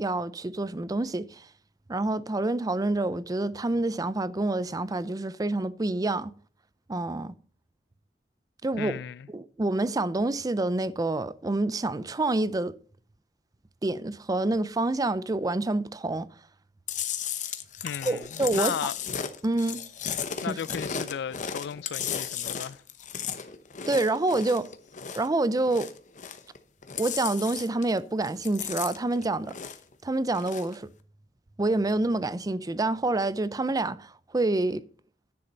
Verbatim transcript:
要去做什么东西。然后讨论讨论着，我觉得他们的想法跟我的想法就是非常的不一样。嗯，就我嗯我们想东西的那个，我们想创意的点和那个方向就完全不同。嗯，就我想，那嗯。那就可以试着求同存异什么的吧。对，然后我就，然后我就，我讲的东西他们也不感兴趣，然后他们讲的，他们讲的我是，我也没有那么感兴趣，但后来就是他们俩会